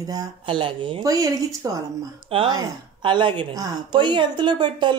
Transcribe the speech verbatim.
అలాగే పొయ్యి వెలిగించుకోవాలమ్మా. అలాగే పొయ్యి ఎంతలో పెట్టాలి?